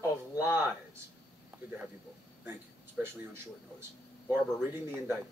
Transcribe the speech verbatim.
of lies. Good to have you both. Thank you, especially on short notice. Barbara, reading the indictment.